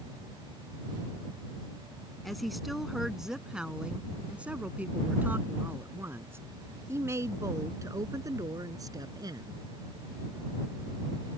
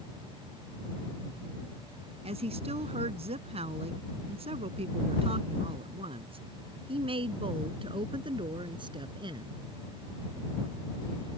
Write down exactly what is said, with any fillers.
As he still heard Zip howling and several people were talking all at once, he made bold to open the door and step in.